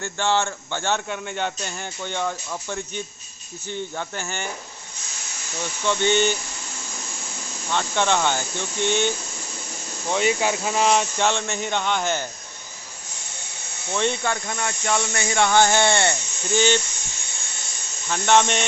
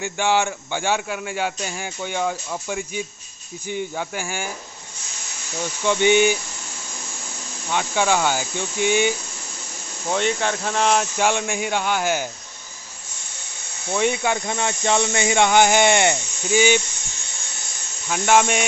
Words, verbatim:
खरीदार बाज़ार करने जाते हैं, कोई अपरिचित किसी जाते हैं तो उसको भी अटका रहा है, क्योंकि कोई कारखाना चल नहीं रहा है, कोई कारखाना चल नहीं रहा है। सिर्फ ठंडा में